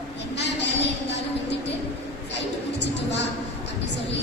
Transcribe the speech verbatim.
என்ன வேலை இருந்தாலும் விட்டுட்டு ஃபைட்டு முடிச்சுட்டு வா அப்படி சொல்லி